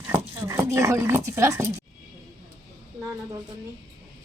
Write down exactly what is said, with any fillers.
দিয়ে ধরিয়ে দিচ্ছি প্লাস্টিক। না না দরকার নেই।